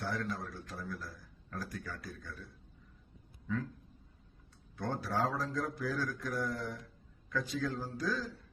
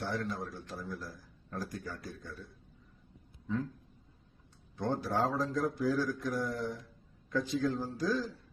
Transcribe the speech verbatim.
ஸ்டாலின் அவர்கள் தலைமையில் நடத்தி காட்டியிருக்காரு. இப்போ திராவிடங்கிற பேர் இருக்கிற கட்சிகள் வந்து